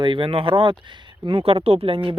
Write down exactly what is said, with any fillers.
І виноград, ну картопля ніби